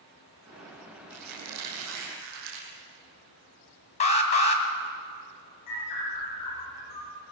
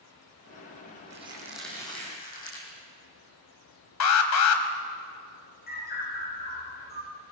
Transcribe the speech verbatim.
(no speech)